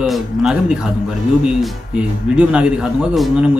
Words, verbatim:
बना के भी दिखा दूंगा, रिव्यू भी, ये वीडियो बना के दिखा दूंगा कि उन्होंने